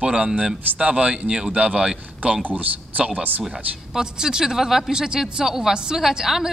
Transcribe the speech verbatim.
porannym Wstawaj, nie udawaj, konkurs Co u was słychać? Pod trzy trzy dwa dwa piszecie Co u was słychać, a my